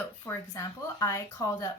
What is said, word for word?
For example, I called up